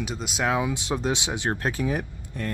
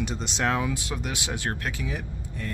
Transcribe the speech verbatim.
into the sounds of this as you're picking it.